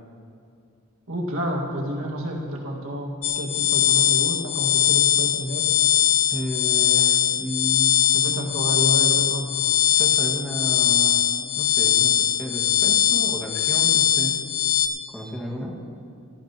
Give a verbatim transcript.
Uh, claro, pues dime, no sé, de pronto qué tipo de cosas te gustan, como qué intereses puedes tener, Eh, mm, qué se te antojaría ver de pronto. Quizás alguna, no sé, una de, su- eh, de suspenso o de acción, no sé. ¿Conoces alguna?